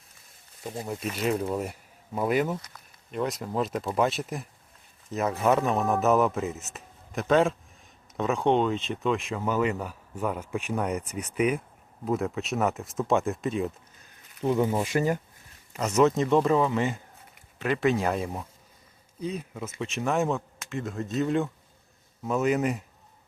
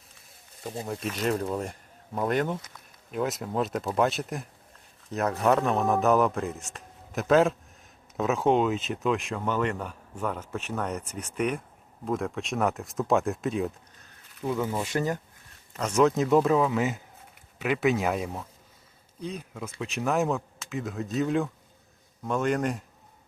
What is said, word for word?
Тому ми підживлювали малину. І ось ви можете побачити, як гарно вона дала приріст. Тепер, враховуючи те, що малина зараз починає цвісти, буде починати вступати в період плодоношення, азотні добрива ми припиняємо. І розпочинаємо підгодівлю малини